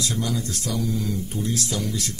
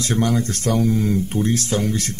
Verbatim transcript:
Semana que está un turista, un visitante